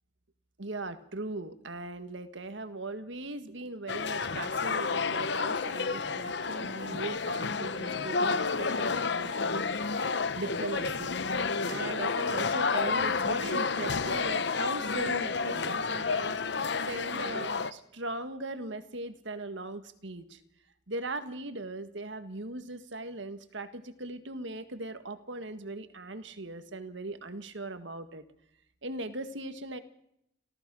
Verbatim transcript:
Yeah, true. And like I have always been very much fascinated by how stories can teach new experience without spending different lessons. And I think as you told, it's also sounds very stronger message than a long speech. There are leaders, they have used this silence strategically to make their opponents very anxious and very unsure about it. In negotiation